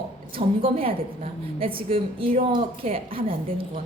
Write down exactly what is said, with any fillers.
점검해야 되구나. 음. 나 지금 이렇게 하면 안 되는 것 같아.